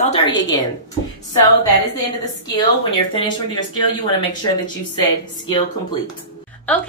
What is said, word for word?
so dirty again. So that is the end of the skill. When you're finished with your skill, you want to make sure that you said skill complete. Okay.